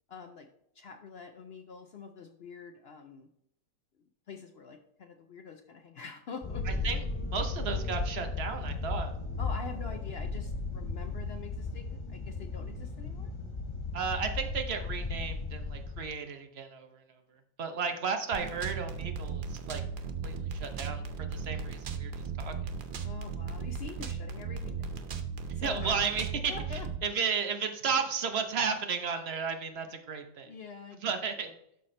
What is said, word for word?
um, like Chat Roulette, Omegle, some of those weird um, places where like kind of the weirdos kind of hang out. I think most of those got shut down, I thought. Oh, I have no idea. I just remember them existing. I guess they don't exist anymore? Uh, I think they get renamed and like created again over and over. But like last I heard, Omegle is like completely shut down for the same reason we were just talking. Oh wow. You see, you're shutting everything down. Yeah, well, I mean, if it if it stops what's happening on there, I mean that's a great thing. Yeah. But